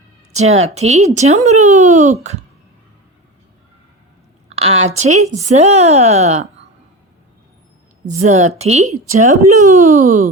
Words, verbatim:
જ થી જમરૂખ. આ છે ઝ. ઝ થી ઝબલું.